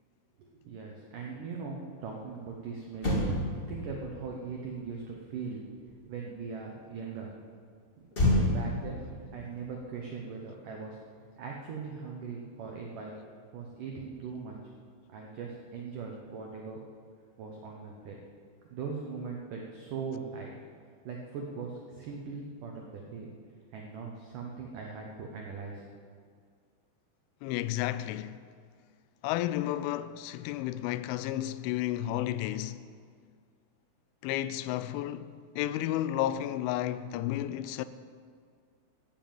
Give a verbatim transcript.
Yes, and you know, talking about this makes me think about how eating used to feel when we are younger. Back then, I never questioned whether I was actually hungry or if I was eating too much. I just enjoyed whatever was on my plate. Those moments felt so light, like food was simply part of the day and not something I had to analyze. Exactly. I remember sitting with my cousins during holidays. Plates were full, everyone laughing like the meal itself